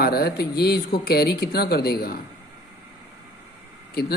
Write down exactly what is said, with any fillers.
आ रहा है तो ये इसको कैरी कितना कर देगा, कितना